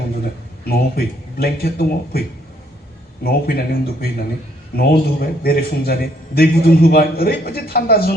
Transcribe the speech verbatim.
न'आव फै ब्लेंकेट दङ फै न'आव फैनानै उन्दुफै होननानै न'आव उन्दुबाय बेरेफुंजानि दै गुदुं होबाय ओरैबायदि थान्दा